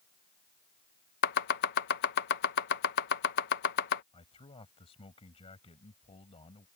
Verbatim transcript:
I threw off the smoking jacket and pulled on a